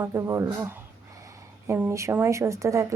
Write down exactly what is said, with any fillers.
তোমাকে বলবো। এমনি সময় সুস্থ থাকলে